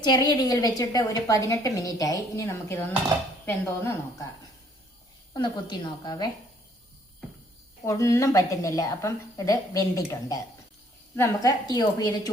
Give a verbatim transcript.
ചെറിയ തീയിൽ വെച്ചിട്ട് ഒരു പതിനെട്ട് മിനിറ്റ് ആയി. ഇനി നമുക്കിതൊന്ന് വെന്തോന്ന് നോക്കാം. ഒന്ന് കുത്തി നോക്കാവേ. ഒന്നും പറ്റുന്നില്ല. അപ്പം ഇത് വെന്തിട്ടുണ്ട്. നമുക്ക് തീ ഓഫ് ചെയ്ത്